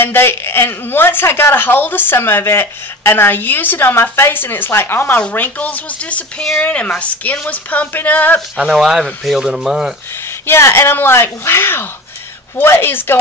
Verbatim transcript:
And they and once I got a hold of some of it and I used it on my face, and it's like all my wrinkles was disappearing and my skin was pumping up. I know I haven't peeled in a month. Yeah, and I'm like, wow, what is going